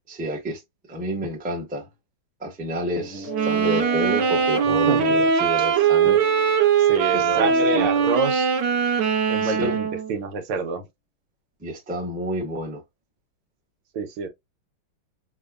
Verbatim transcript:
Sí, aquí es- a mí me encanta. Al final es sangre de cerdo porque todo lo así es sangre. Sí, es Pero sangre, está, arroz, envuelto en sí, intestinos de cerdo. y está muy bueno. Sí, sí.